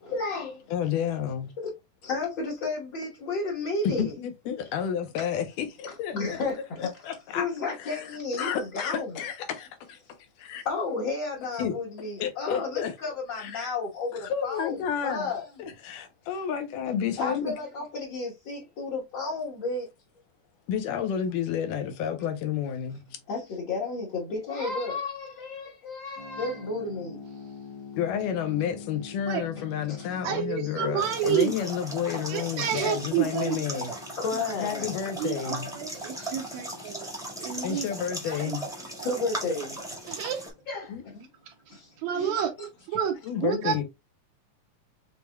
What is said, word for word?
Oh, damn. I was gonna say, bitch, wait a minute. I was a fat. I was like, yeah, he was gone. Oh, hell no, it wouldn't be. Oh, let's cover my mouth over the phone. Oh, my God. Oh, my God, bitch. I feel like I'm finna get sick through the phone, bitch. Bitch, I was on this bitch last night at five o'clock in the morning. I should have got on here, because, bitch, I was up. That's booty me. Girl, I had um, met some churner from out of town on here, girl. And they had a little boy in the room, just like me, man. Happy birthday. It's your birthday. Whose birthday? Mom, look, look. Whose birthday?